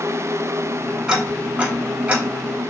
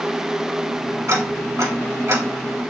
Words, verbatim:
(no speech)